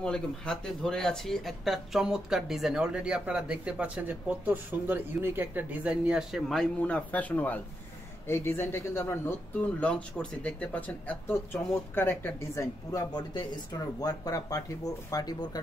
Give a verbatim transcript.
আসসালামু হাতে ধরে আছি একটা চমৎকার ডিজাইন। অলরেডি আপনারা দেখতে পাচ্ছেন যে কত সুন্দর ইউনিক একটা ডিজাইন নিয়ে আসে মাইমুনা ফ্যাশন ওয়ার্ল্ড। এই ডিজাইনটা কিন্তু আমরা নতুন লঞ্চ করছি, দেখতে পাচ্ছেন এত চমৎকার একটা ডিজাইন, পুরো বডিতে স্টোনের ওয়ার্ক করা, পার্টি পার্টি বোরকা